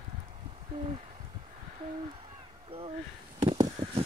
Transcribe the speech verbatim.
Go.